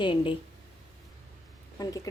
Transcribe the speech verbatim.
చేయండి. మనకి ఇక్కడ